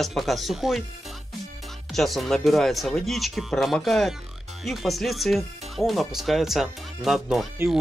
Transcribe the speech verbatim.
Сейчас пока сухой. Сейчас он набирается водички, промокает. И впоследствии он опускается на дно. И